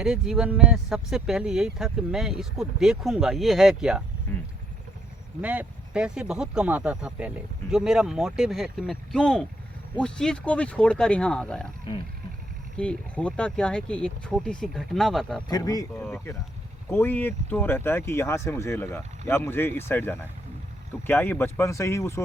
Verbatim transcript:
मेरे जीवन में सबसे पहले यही था कि मैं इसको देखूंगा ये है क्या। मैं पैसे बहुत कमाता था पहले, जो मेरा मोटिव है कि मैं क्यों उस चीज़ को भी छोड़कर यहाँ आ गया कि होता क्या है कि एक छोटी सी घटना बता। फिर भी देखिए ना, कोई एक तो रहता है कि यहाँ से मुझे लगा या मुझे इस साइड जाना है, तो क्या ये बचपन से ही उस